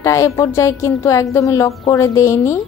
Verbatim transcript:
টা এ পর্যায়ে কিন্তু একদমই লক করে দেইনি।